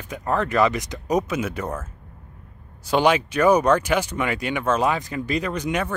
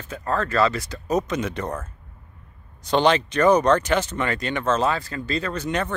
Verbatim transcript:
our job is to open the door. So like Job, our testimony at the end of our lives can be there was never